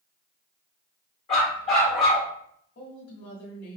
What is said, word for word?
Old Mother Nature